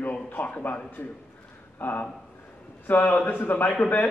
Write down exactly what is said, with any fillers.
We'll talk about it too. Um, so this is a microbit.